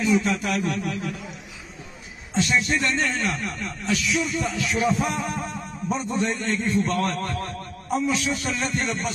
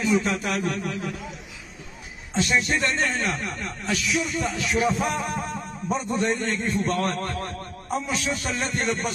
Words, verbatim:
عشان كده نحن الشرطه الشرفاء برضه زي اللي يقفوا بعواد، اما الشرطه التي لبست